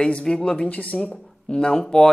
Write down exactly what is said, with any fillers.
três vírgula vinte e cinco não pode.